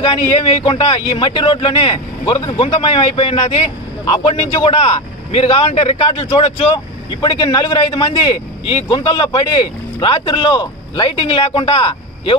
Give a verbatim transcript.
కానీ ఏం వేయకుండా ఈ మట్టి రోడ్లోనే గుంతమయం అయిపోయినది. అప్పటి నుంచి కూడా మీరు కావాలంటే రికార్డులు చూడొచ్చు. ఇప్పటికి నలుగురు ఐదు మంది ఈ గుంతల్లో పడి రాత్రుల్లో లైటింగ్ లేకుండా